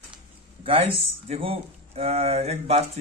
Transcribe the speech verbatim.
guys देखो एक बात थी